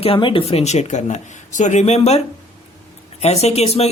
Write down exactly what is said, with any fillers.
कि हमें डिफरेंशिएट करना है। सो रिमेंबर, ऐसे केस में